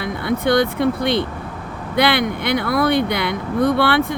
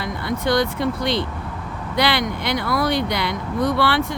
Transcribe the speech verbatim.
until it's complete. Then, and only then, move on to